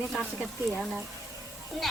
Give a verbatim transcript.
Ini kasih kecil ya, Nak.